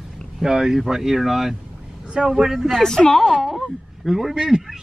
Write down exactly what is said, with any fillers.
Yeah, he's probably eight or nine. So what did that? Small. What do you mean?